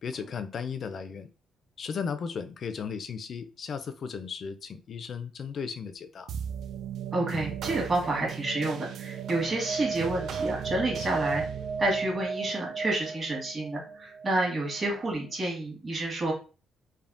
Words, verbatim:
别只看单一的来源。实在拿不准，可以整理信息，下次复诊时请医生针对性的解答。OK， 这个方法还挺实用的。有些细节问题啊，整理下来带去问医生啊，确实挺省心的。那有些护理建议，医生说